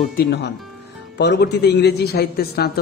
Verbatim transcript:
উত্তীর্ণ হন। পরবর্তীতে ইংরেজি সাহিত্যে স্নাতক